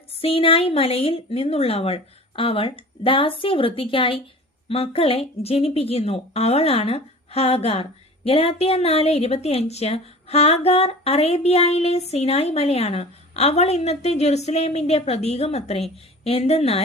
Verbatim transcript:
സീനായി മലയിൽ നിന്നുള്ളവൾ. അവൾ ദാസ്യവൃത്തിക്കായി മക്കളെ ജനിപ്പിക്കുന്നു. അവളാണ് ഹാഗാർ. ഗലാത്യ നാല് ഇരുപത്തിയഞ്ച്. ഹാഗാർ അറേബ്യയിലെ സീനായി മലയാണ്. അവൾ ഇന്നത്തെ ജെറുസലേമിന്റെ പ്രതീകമത്രേ. എന്തെന്നാൽ